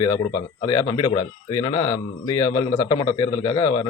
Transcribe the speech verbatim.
ஏதாவது கொடுப்பாங்க. அதை யாரும் நம்பிடக்கூடாது. இது என்னன்னா, இந்த வருகின்ற சட்டமன்ற தேர்தலுக்காக